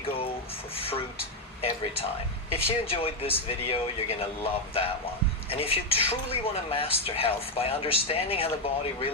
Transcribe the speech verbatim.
go for fruit every time. If you enjoyed this video, you're gonna love that one. And if you truly want to master health by understanding how the body really